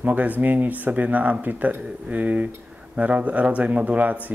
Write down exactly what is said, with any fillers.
Mogę zmienić sobie na amplita- yy, rodzaj modulacji.